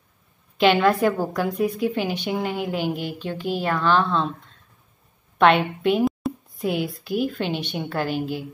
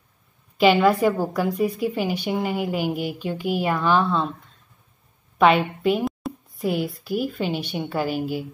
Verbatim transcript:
Canvas या बुकम से इसकी फिनिशिंग नहीं लेंगे, क्योंकि यहाँ हम पाइपिंग से इसकी फिनिशिंग करेंगे।